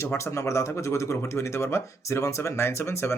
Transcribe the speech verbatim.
WhatsApp number দেওয়া থাকবে, যোগাযোগ করে ভর্তি হয়ে নিতে পারবা। Zero one seven nine seven seven